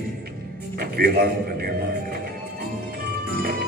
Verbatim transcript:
विहार का निर्माण करें।